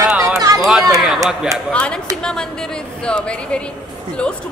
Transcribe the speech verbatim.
बहुत बढ़िया, बहुत प्यार। आनंद सिनेमा मंदिर is uh, very very close to